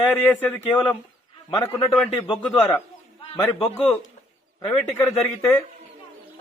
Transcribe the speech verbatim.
తయారు చేసేది కేవలం మనకున్నటువంటి బొగ్గు ద్వారా. మరి బొగ్గు ప్రైవేటీకరణ జరిగితే